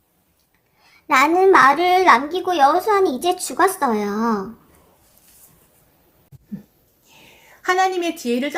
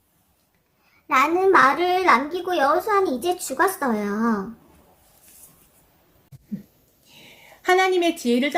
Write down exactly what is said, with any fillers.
나는 말을 남기고 여호수아는 이제 죽었어요. 하나님의 지혜를